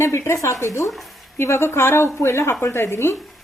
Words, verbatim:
ಬಿಟ್ರೆ ಸಾಕು ಇದು. ಇವಾಗ ಖಾರ ಉಪ್ಪು ಎಲ್ಲ ಹಾಕೊಳ್ತಾ ಇದ್ದೀನಿ.